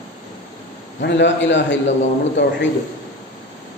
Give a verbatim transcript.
ലാ ഇലാഹ ഇല്ലല്ലാഹ്, നമ്മൾ തൗഹീദ്